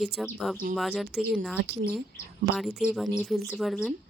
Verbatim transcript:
Ketchup বা বাজার থেকে না কিনে বাড়িতেই বানিয়ে ফেলতে পারবেন।